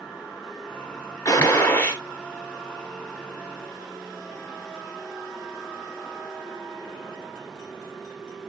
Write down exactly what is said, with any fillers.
(no speech)